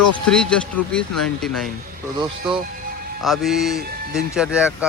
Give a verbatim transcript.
Of three just rupees ninety nine. तो दोस्तों अभी दिनचर्या का